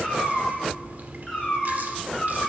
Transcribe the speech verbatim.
(no speech)